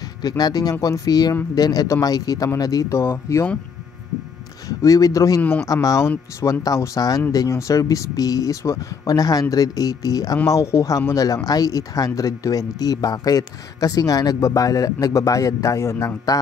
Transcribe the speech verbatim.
Click natin yung confirm. Then, ito makikita mo na dito, yung wi-withdrawin mong amount is one thousand. Then, yung service fee is one hundred eighty. Ang makukuha mo na lang ay eight hundred twenty. Bakit? Kasi nga, nagbabayad, nagbabayad tayo ng tax.